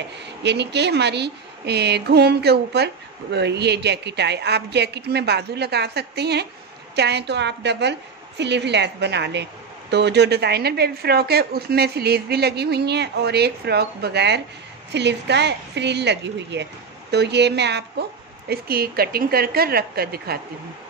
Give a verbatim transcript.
यानी कि हमारी घूम के ऊपर ये जैकेट आए। आप जैकेट में बाजू लगा सकते हैं, चाहें तो आप डबल स्लीव लेस बना लें। तो जो डिज़ाइनर बेबी फ़्रॉक है उसमें स्लीव भी लगी हुई हैं और एक फ़्रॉक बगैर स्लीव का फ्रिल लगी हुई है। तो ये मैं आपको इसकी कटिंग कर कर रख कर दिखाती हूँ।